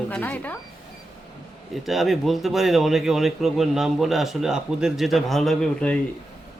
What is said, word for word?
না এটা এটা আমি বলতে পারি না, অনেকে অনেক রকমের নাম বলে, আসলে আপুদের যেটা ভালো লাগবে ওটাই